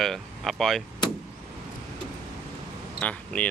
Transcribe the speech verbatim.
เอออ่ะปล่อยอ่ะนี่